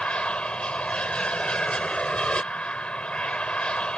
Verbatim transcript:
(no speech)